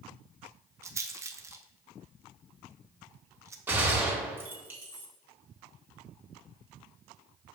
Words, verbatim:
(no speech)